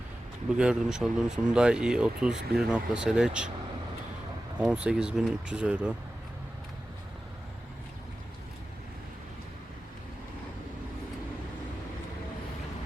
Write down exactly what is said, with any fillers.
Bu gördüğünüz olduğunuz Hyundai i otuz bir nokta S L H on sekiz bin üç yüz euro.